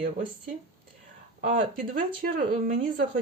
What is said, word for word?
А під вечір мені захотілося